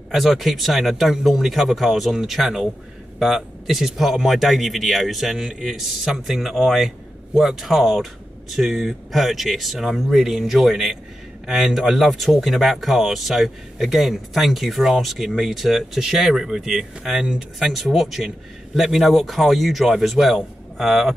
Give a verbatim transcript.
As I keep saying, I don't normally cover cars on the channel, but this is part of my daily videos, and it's something that I worked hard to purchase, and I'm really enjoying it. And I love talking about cars, so again, thank you for asking me to, to share it with you, and thanks for watching. Let me know what car you drive as well. Uh,